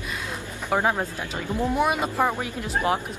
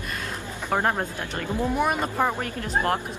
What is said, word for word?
or not residential. You can go more in the part where you can just walk, because